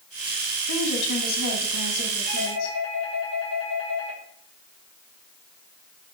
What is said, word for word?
Ranger turned his head to glance over the fence.